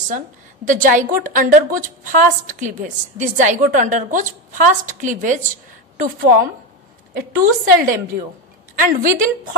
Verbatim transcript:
the zygote undergoes fast cleavage. This zygote undergoes fast cleavage to form a two-celled embryo, and within